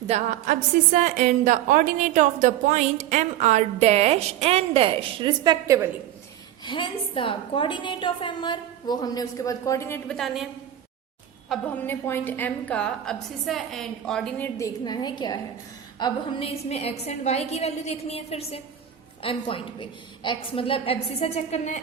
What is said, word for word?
The abscissa and the ordinate of the point M are dash and dash respectively. Hence the coordinate of M are, वो हमने उसके बाद coordinate बताने हैं. अब हमने पॉइंट M का abscissa and ordinate देखना है क्या है. अब हमने इसमें x and y की वैल्यू देखनी है फिर से M पॉइंट पे. x मतलब abscissa चेक करना है,